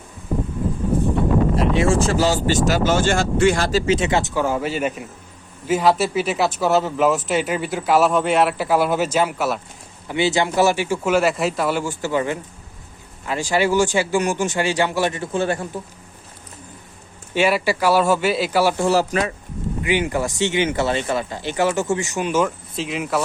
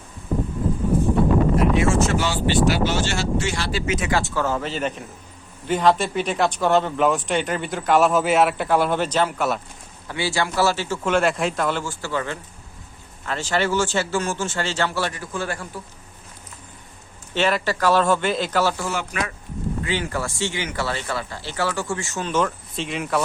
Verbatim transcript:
আর এই হচ্ছে ব্লাউজ পিসটা। ব্লাউজে হাত দুই হাতে পিঠে কাজ করা হবে, যে দেখেন দুই হাতে পিঠে কাজ করা হবে ব্লাউজটা। এটার ভিতরে কালার হবে, আর একটা কালার হবে জাম কালার। আমি এই জাম কালারটা একটু খুলে দেখাই, তাহলে বুঝতে পারবেন। আর এই শাড়িগুলো হচ্ছে একদম নতুন শাড়ি। জাম কালারটা একটু খুলে দেখান তো। এর একটা কালার হবে, এই কালারটা হলো আপনার green colour, sea green colour. এই কালারটা এই কালারটা খুবই সুন্দর, সি গ্রিন কালার।